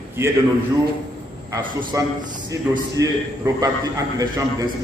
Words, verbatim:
qui est de nos jours à soixante-six dossiers repartis entre les chambres d'instruction.